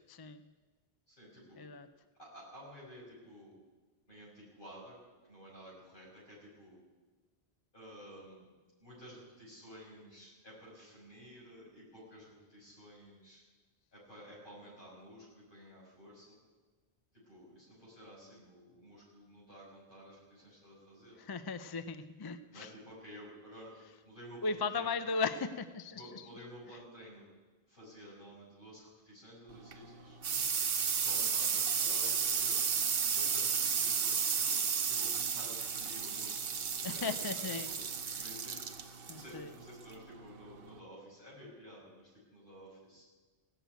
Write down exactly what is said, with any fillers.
Sim, Sim, tipo, exato. há, há há uma ideia tipo meio antiquada, que não é nada correta, que é tipo ahm, muitas repetições é para definir e poucas repetições é para, é para aumentar músculo e para ganhar força. Tipo, e se não fosse era assim, o, o músculo não está a contar as repetições que está a fazer. Sim. Não é tipo, ok, eu agora mudei o meu Ui, plano falta de mais treino. duas. Mu- Mudei o meu plano de treino. Fazia normalmente doze repetições nos exercícios. Só uma semana. Agora vou fazer tantas repetições e vou começar a repetir o músculo. Sim. Por isso, não sei, Sim. não sei se lembras tipo no, no The Office. É meio piada, mas tipo no The Office.